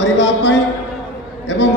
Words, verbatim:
परिवार एवं